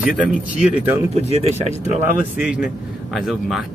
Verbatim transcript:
Dia da mentira, então eu não podia deixar de trollar vocês, né? Mas eu marquei